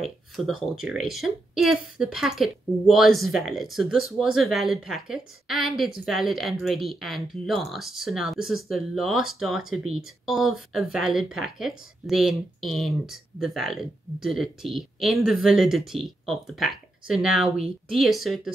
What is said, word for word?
for the whole duration. If the packet was valid, so this was a valid packet and it's valid and ready and last, so now this is the last data beat of a valid packet, then end the validity, end the validity of the packet. So now we deassert this